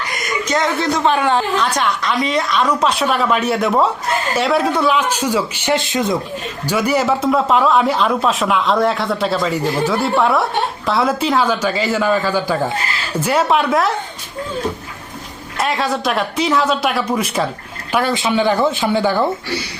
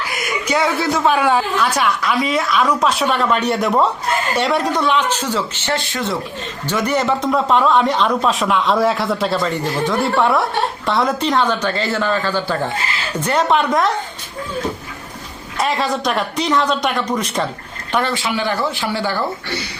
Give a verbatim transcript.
কেউ কিন্তু পারে না। আচ্ছা আমি আরো পাঁচশো টাকা বাড়িয়ে দেব, এবার কিন্তু লাস্ট সুযোগ, শেষ সুযোগ। যদি এবার তোমরা পারো আমি আরো পাঁচশো না আরো এক হাজার টাকা বাড়িয়ে দেবো। যদি পারো তাহলে তিন হাজার টাকা, এই যে নাও এক হাজার টাকা। যে পারবে এক হাজার টাকা, তিন হাজার টাকা পুরস্কার। টাকা সামনে রাখো, সামনে দেখাও।